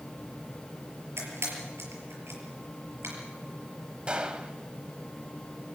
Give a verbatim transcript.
(no speech)